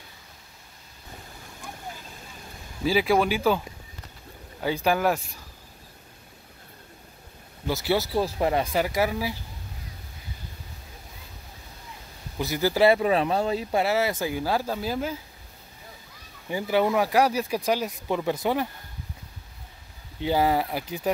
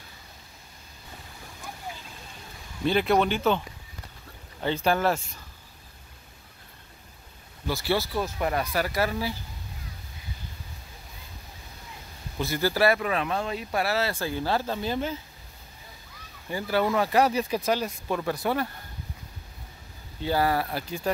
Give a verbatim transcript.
Mire qué bonito. Ahí están las los kioscos para asar carne. Por si te trae programado ahí parar a desayunar también, ve. Entra uno acá, diez quetzales por persona. Y a, aquí está